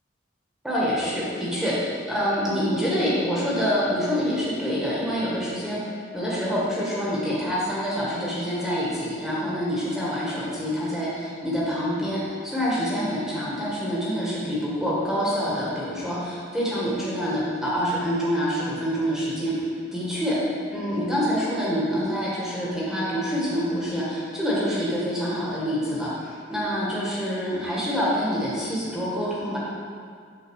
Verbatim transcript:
倒也是，的确。嗯，你你觉得我说的你说的也是对的。因为有的时间有的时候不是说你给他三个小时的时间在一起，然后呢，你是在玩手机，他在你的旁边，虽然时间很长，但是呢，真的是比不过高效的，比如说非常有质量的，呃，二十分钟呀，十五分钟的时间。的确，嗯，你刚才说的，你刚才就是陪他读睡前故事呀，这个就是一个非常好的例子了。那就是还是要跟你的妻子多沟通吧。